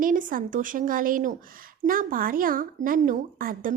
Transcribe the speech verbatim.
నేను సంతోషంగా లేను. నా భార్య నన్ను అర్థం